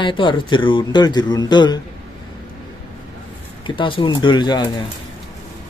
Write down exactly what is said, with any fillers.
Itu harus jerundul jerundul kita sundul soalnya.